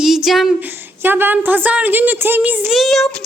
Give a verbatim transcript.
yiyeceğim. Ya ben pazar günü temizliği yapacağım.